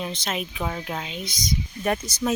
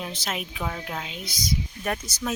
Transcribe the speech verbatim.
Yung sidecar, guys. That is my